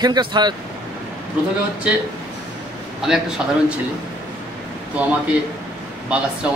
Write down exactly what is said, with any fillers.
এখানকার প্রথমে হচ্ছে আমি একটা সাধারণ ছেলে, তো আমাকে বাগাসরা